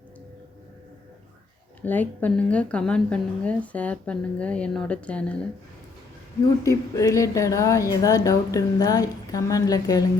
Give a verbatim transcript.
Like பண்ணுங்கள், comment பண்ணுங்கள், share பண்ணுங்கள் என்னோடய சேனலை. யூடியூப் ரிலேட்டடாக ஏதாவது டவுட் இருந்தால் கமெண்டில் கேளுங்க.